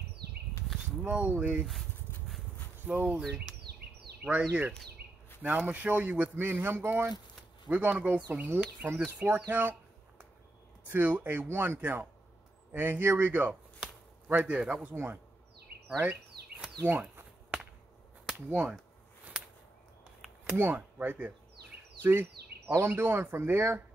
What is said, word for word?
slowly, slowly, right here. Now I'm gonna show you with me and him going, we're gonna go from, from this four count to a one count. And here we go. Right there, that was one. All right? One. One. One, right there. See, all I'm doing from there